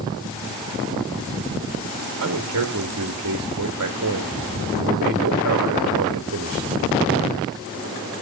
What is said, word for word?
I would carefully do the case point by point, looking at power and market conditions.